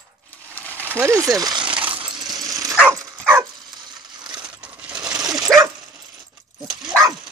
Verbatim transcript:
What is it?